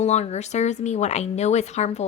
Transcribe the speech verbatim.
longer serves me, what I know is harmful